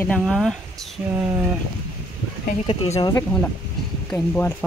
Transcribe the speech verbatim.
nanga chu hei ka ti zo vek huna kan bual fa